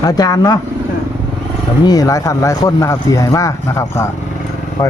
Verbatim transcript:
อาจารย์เนาะมีหลายท่านหลายคนนะครับที่ให้มานะครับก็